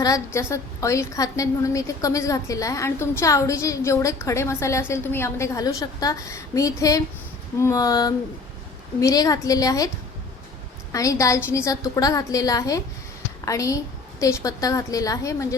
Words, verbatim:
घरात जास्त ऑइल खात नाहीत म्हणून मी इथे कमीच घातलेलं आहे. आणि तुमच्या आवडीचे जेवढे खडे मसाले असेल तुम्ही यामध्ये घालू शकता. मी इथे मिरे घातलेले आहेत आणि दालचिनीचा तुकडा घातलेला आहे आणि तेजपत्ता घातलेला आहे. म्हणजे